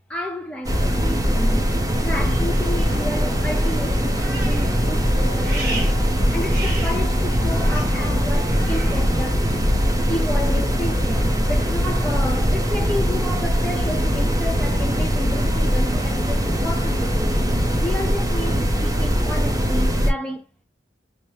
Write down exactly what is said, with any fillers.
I would like to believe that keeping it real is ultimately choosing the truth over lies, and it's the courage to show up as what imperfect, evolving thinking. It's not, uh, it's letting go of the pressure to impress and invisible even to express authenticity. Realness means speaking honestly, loving